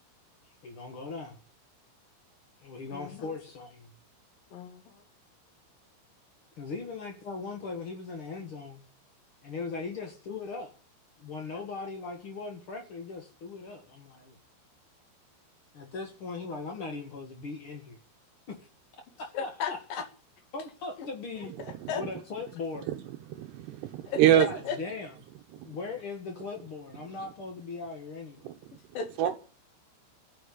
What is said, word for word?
He gonna go down. Or he gonna force something. Because even like that one play when he was in the end zone, and it was like he just threw it up. When nobody, like he wasn't pressure, he just threw it up. I'm like, at this point, he like, I'm not even supposed to be in here. I'm supposed to be with a clipboard. Yeah. God damn. Where is the clipboard? I'm not supposed to be out here anyway.